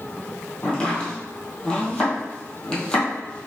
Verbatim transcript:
(no speech)